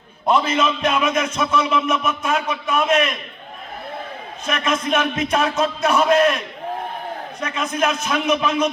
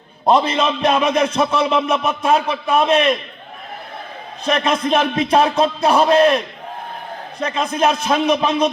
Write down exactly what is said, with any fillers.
অবিলম্বে আমাদের সকল মামলা প্রত্যাহার করতে হবে, শেখ হাসিনার বিচার করতে হবে, শেখ হাসিনার সাঙ্গপাঙ্গ